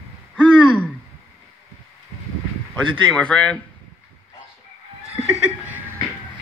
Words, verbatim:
Hmm. What you think, my friend? Awesome.